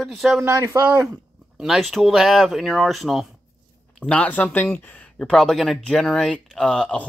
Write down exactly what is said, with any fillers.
fifty-seven ninety-five. Nice tool to have in your arsenal. Not something you're probably going to generate uh, a